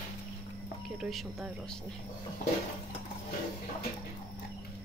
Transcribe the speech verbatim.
걔로 이상 따위로 왔네.